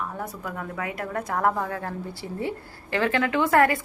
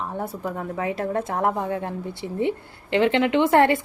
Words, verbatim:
చాలా సూపర్గా ఉంది. బయట కూడా చాలా బాగా కనిపించింది. ఎవరికైనా టూ శారీస్